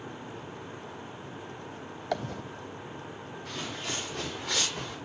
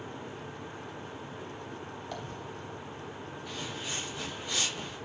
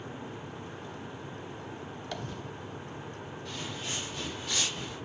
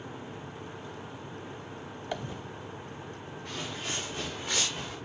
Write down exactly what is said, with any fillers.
(no speech)